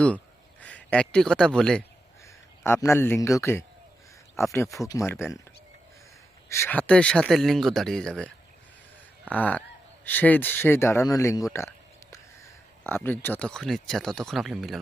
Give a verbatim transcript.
একটি কথা বলে আপনার লিঙ্গকে আপনি ফুঁক মারবেন, সাথে সাথে লিঙ্গ দাঁড়িয়ে যাবে। আর সেই সেই দাঁড়ানো লিঙ্গটা আপনি যতক্ষণ ইচ্ছা ততক্ষণ আপনি মিলন